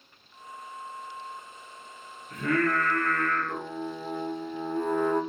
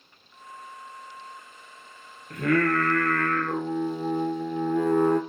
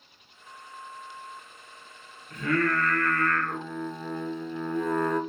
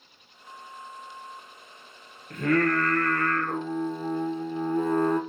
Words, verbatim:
Hmm.